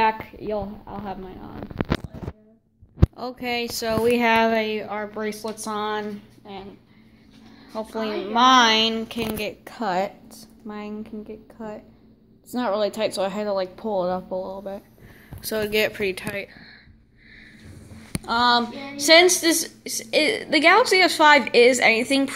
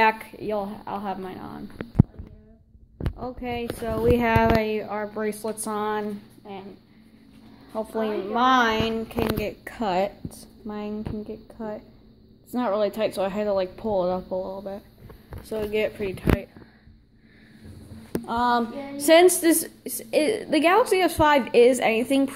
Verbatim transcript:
Back, you'll I'll have mine on. Okay, so we have a our bracelets on, and hopefully mine can get cut. Mine can get cut. It's not really tight, so I had to like pull it up a little bit, so it'd get pretty tight. Um, since this it, the Galaxy S five is anything